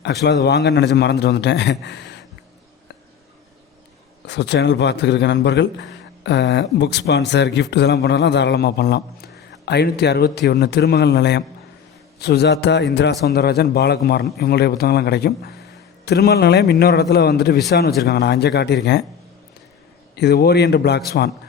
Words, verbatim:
ஆக்சுவலாக அது வாங்கன்னு நினச்சி மறந்துட்டு வந்துட்டேன். ஸோ சேனல் பார்த்துக்கிற நண்பர்கள் புக் ஸ்பான்சர் கிஃப்ட் இதெல்லாம் பண்ணலாம், தாராளமாக பண்ணலாம். ஐநூற்றி அறுபத்தி ஒன்று திருமகள் நிலையம், சுஜாதா, இந்திரா சௌந்தரராஜன், பாலகுமாரன் இவங்களுடைய புத்தகங்கள்லாம் கிடைக்கும். திருமல் நிலையம் இன்னொரு இடத்துல வந்துட்டு விசான்னு வச்சுருக்காங்க, நான் அங்கே காட்டியிருக்கேன். இது ஓரியன்ட் பிளாக் ஸ்வான்.